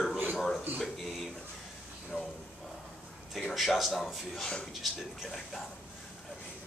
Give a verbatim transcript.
really hard on the quick game, and, you know, uh, taking our shots down the field, and we just didn't connect on them.